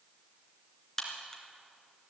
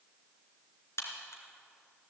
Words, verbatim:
(no speech)